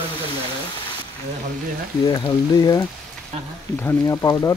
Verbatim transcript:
ये हल्दी है, ये हल्दी है, धनिया पाउडर,